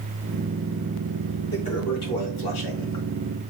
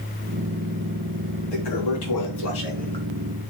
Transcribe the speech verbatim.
The Gerber twin flushing.